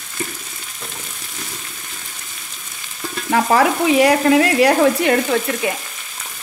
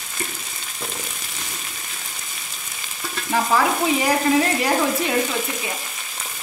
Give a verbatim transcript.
நான் பருப்பு ஏற்கனவே வேக வச்சு எடுத்து வச்சுருக்கேன்.